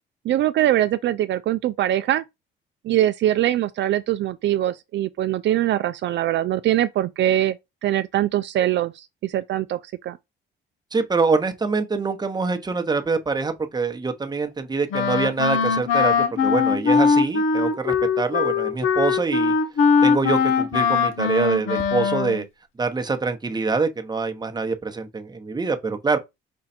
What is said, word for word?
Yo creo que deberías de platicar con tu pareja y decirle y mostrarle tus motivos, y pues no tiene la razón, la verdad, no tiene por qué tener tantos celos y ser tan tóxica. Sí, pero honestamente nunca hemos hecho una terapia de pareja porque yo también entendí de que no había nada que hacer terapia porque, bueno, ella es así, tengo que respetarla, bueno, es mi esposa y tengo yo que cumplir con mi tarea de, de esposo de darle esa tranquilidad de que no hay más nadie presente en, en mi vida, pero claro.